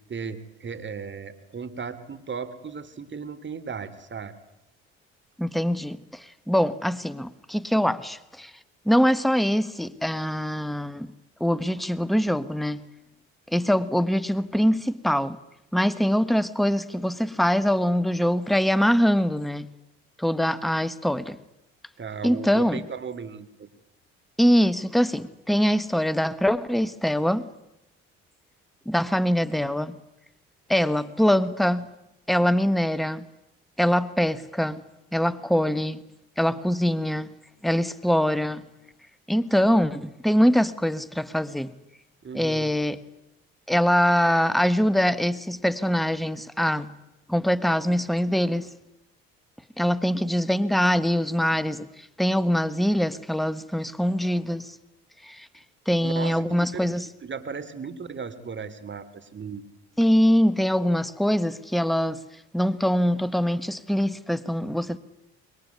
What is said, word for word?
ter é, contato com tópicos assim que ele não tem idade, sabe? Entendi. Bom, assim, ó, o que que eu acho? Não é só esse uh, o objetivo do jogo, né? Esse é o objetivo principal, mas tem outras coisas que você faz ao longo do jogo para ir amarrando, né? Toda a história. Tá, então, momento a momento. Isso, então assim, tem a história da própria Estela, da família dela. Ela planta, ela minera, ela pesca, ela colhe, ela cozinha, ela explora. Então, tem muitas coisas para fazer. Uhum. É, ela ajuda esses personagens a completar as missões deles. Ela tem que desvendar ali os mares. Tem algumas ilhas que elas estão escondidas. Tem Nossa, algumas coisas... Já parece muito legal explorar esse mapa, esse mundo. Sim, tem algumas coisas que elas não estão totalmente explícitas. Então, você